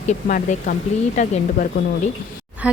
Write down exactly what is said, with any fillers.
Skip ಮಾಡದೆ ಕಂಪ್ಲೀಟಾಗಿ end ವರ್ಗೂ ನೋಡಿ.